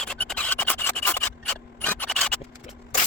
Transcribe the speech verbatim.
(no speech)